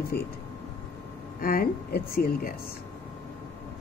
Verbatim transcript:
and H C l gas.